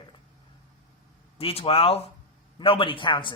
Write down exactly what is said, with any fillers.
D twelve? Nobody counts